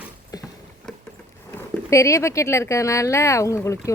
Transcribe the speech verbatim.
பெரிய பக்கெட்டில் இருக்கிறதுனால அவங்க குளிக்க